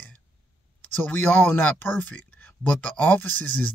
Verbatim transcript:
So we all not perfect, but the offices is